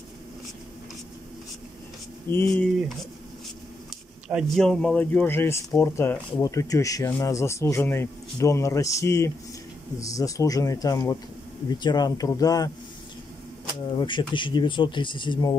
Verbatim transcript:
И отдел молодежи и спорта, вот у тещи, она заслуженный донор России, заслуженный там вот ветеран труда, вообще тысяча девятьсот тридцать седьмого